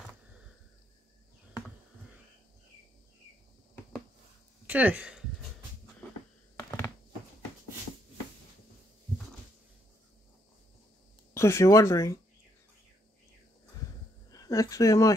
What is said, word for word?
Okay. So if you're wondering, actually I might